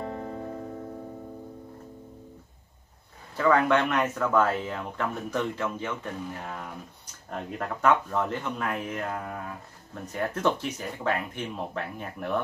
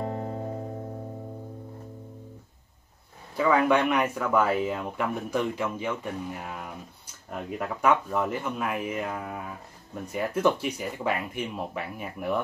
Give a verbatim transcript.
Các bạn, bài hôm nay sẽ là bài một trăm linh tư trong giáo trình uh, uh, guitar cấp tốc. Rồi, nếu hôm nay uh, mình sẽ tiếp tục chia sẻ cho các bạn thêm một bản nhạc nữa